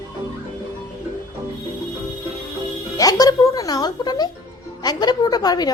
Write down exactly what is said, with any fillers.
একবারে পুরোটা না, অল্পটা নে, একবারে পুরোটা পারবি না।